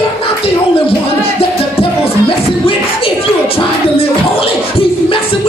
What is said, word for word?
You're not the only one that the devil's messing with. If you're trying to live holy, he's messing with